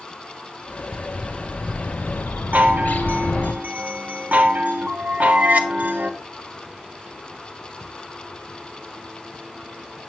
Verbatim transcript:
(no speech)